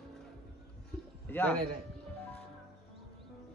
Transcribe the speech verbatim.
Được chưa? Đây, đây, đây.